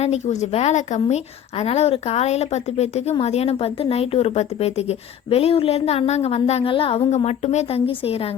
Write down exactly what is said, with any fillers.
இன்றைக்கி கொஞ்சம் வேலை கம்மி, அதனால் ஒரு காலையில் பத்து பேர்த்துக்கு, மதியானம் பத்து, நைட்டு ஒரு பத்து பேர்த்துக்கு. வெளியூர்லேருந்து அண்ணாங்க வந்தாங்கல்ல, அவங்க மட்டுமே தங்கி செய்கிறாங்க.